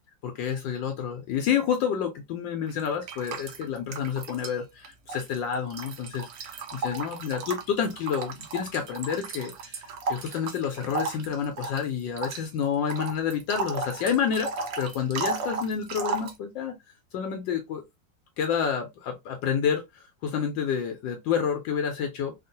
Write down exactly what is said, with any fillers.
porque esto y el otro. Y sí, justo lo que tú me mencionabas, pues es que la empresa no se pone a ver pues, este lado, ¿no? Entonces, dices, no, mira, tú, tú tranquilo, tienes que aprender que, que justamente los errores siempre van a pasar y a veces no hay manera de evitarlos. O sea, sí hay manera, pero cuando ya estás en el problema, pues ya solamente queda a, aprender justamente de, de tu error que hubieras hecho